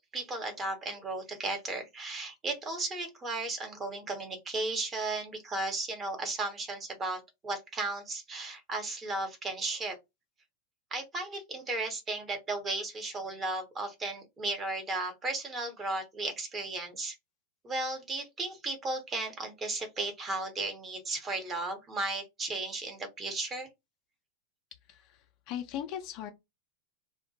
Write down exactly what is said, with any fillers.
people adapt and grow together. It also requires ongoing communication because, you know, assumptions about what counts as love can shift. I find it interesting that the ways we show love often mirror the personal growth we experience. Well, do you think people can anticipate how their needs for love might change in the future? I think it's hard